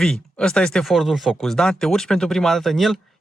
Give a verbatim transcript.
vii. Ăsta este Fordul Focus, da? Te urci pentru prima dată în el,